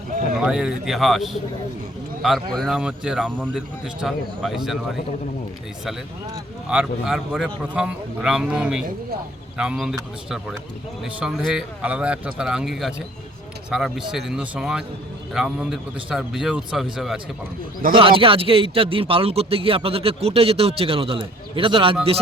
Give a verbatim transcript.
লড়াইয়ের ইতিহাস, তার পরিণাম হচ্ছে রাম মন্দির প্রতিষ্ঠা বাইশ জানুয়ারি তেইশ সালের। আর তারপরে প্রথম রামনবমী, রাম মন্দির প্রতিষ্ঠার পরে নিঃসন্দেহে আলাদা একটা তার আঙ্গিক আছে। সারা বিশ্বের হিন্দু সমাজ রাম মন্দির প্রতিষ্ঠার বিজয় উৎসব হিসেবে আজকে পালন করে। দাদা আজকে আজকে এইটা দিন পালন করতে গিয়ে আপনাদেরকে কোর্টে যেতে হচ্ছে কেন তাহলে? এটা তো দেশে